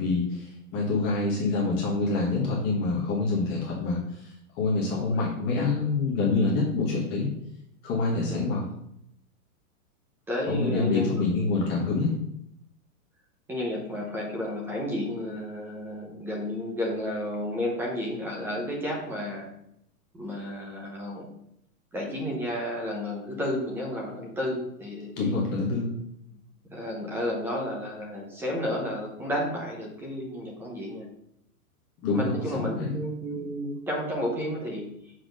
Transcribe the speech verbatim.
Vì mai tôi gai sinh ra một trong cái làng nhân thuật nhưng mà ông ấy dùng thể thuật mà ông ấy về sau ông mạnh mẽ gần như là nhất bộ truyện đấy, không ai thể sánh bằng. Tới Ông ấy đem đến cho nhân mình cái nguồn cảm hứng ấy. cái nhân vật mà phải kêu bằng là phản diện, ờ, gần như gần, ờ, main phản diện ở ở cái giáp mà mà Đại Chiến Ninja lần lần thứ tư, mình nhớ hông lầm là lần thứ tư thì Đúng rồi, lần thứ tư. ờ, ở lần đó là là là xém nữa là cũng đánh bại được cái nhân vật phản diện rồi. Đúng Mình rồi, nói chung là xém mình đấy. cũng trong trong bộ phim á thì